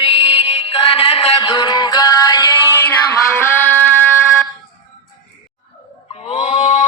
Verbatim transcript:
కనకదుర్గాయై నమః.